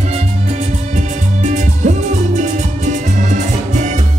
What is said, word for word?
(no speech)